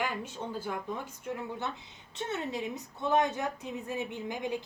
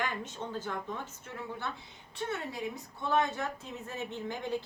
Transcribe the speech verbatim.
gelmiş. Onu da cevaplamak istiyorum buradan. Tüm ürünlerimiz kolayca temizlenebilme ve leke